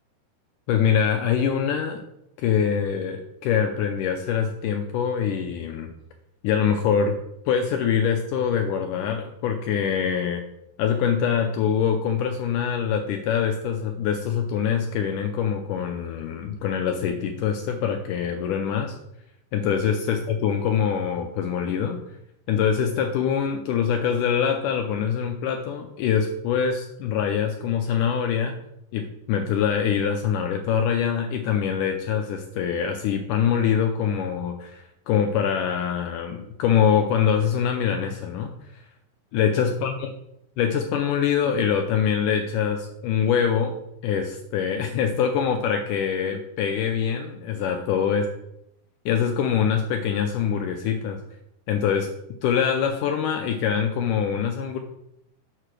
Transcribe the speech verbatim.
Pues mira, hay una que, que aprendí a hacer hace tiempo y, y a lo mejor puede servir esto de guardar porque haz de cuenta, tú compras una latita de estas, de estos atunes que vienen como con, con el aceitito este para que duren más. Entonces este es atún como pues molido. Entonces este atún tú lo sacas de la lata, lo pones en un plato y después rayas como zanahoria y metes la, y la zanahoria toda rallada y también le echas este así pan molido como, como para como cuando haces una milanesa, ¿no? Le echas pan, le echas pan molido y luego también le echas un huevo. Este, es todo como para que pegue bien, o sea, todo es y haces como unas pequeñas hamburguesitas. Entonces, tú le das la forma y quedan como unas hamburguesitas